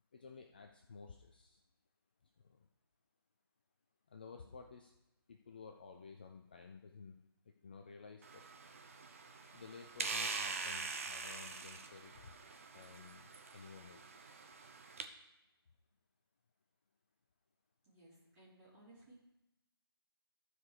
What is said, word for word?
which only adds more stress. So, and the worst part is people who are always on time doesn't like you know realize that the late person is often harm themselves and anyone else. Yes, and uh, honestly,